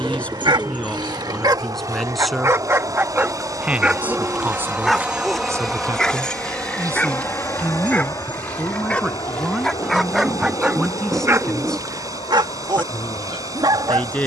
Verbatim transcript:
Please pull me off one of these men, sir. Hands, if possible, said the captain. You see, I knew I could hold my breath one hundred twenty seconds. But they did.